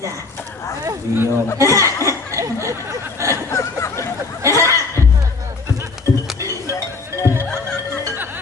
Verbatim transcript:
Iya.